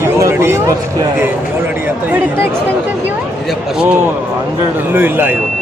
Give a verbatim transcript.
ಇಲ್ಲೂ ಇಲ್ಲ ಇದು